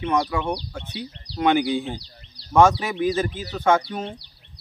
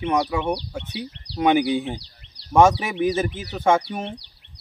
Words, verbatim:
की मात्रा हो अच्छी मानी गई है। बात करें बीज दर की तो साथियों